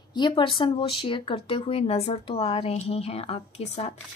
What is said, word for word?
ये पर्सन वो शेयर करते हुए नज़र तो आ रहे हैं आपके साथ।